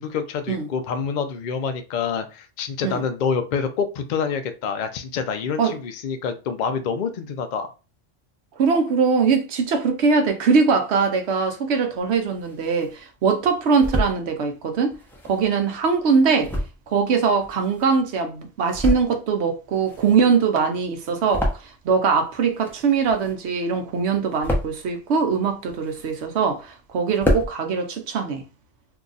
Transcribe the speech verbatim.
격차도 응, 있고 밤 문화도 위험하니까 진짜 응. 나는 너 옆에서 꼭 붙어 다녀야겠다. 야, 진짜 나 이런 아, 친구 있으니까 또 마음이 너무 든든하다. 그럼, 그럼. 얘 진짜 그렇게 해야 돼. 그리고 아까 내가 소개를 덜 해줬는데, 워터프론트라는 데가 있거든? 거기는 항구인데, 거기서 관광지야. 맛있는 것도 먹고, 공연도 많이 있어서, 너가 아프리카 춤이라든지 이런 공연도 많이 볼 수 있고, 음악도 들을 수 있어서, 거기를 꼭 가기를 추천해.